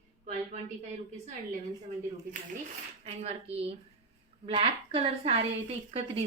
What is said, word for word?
Twelve twenty five rupees and eleven seventy rupees అండి. And వారికి black colour sari అయితే ఇక్కత్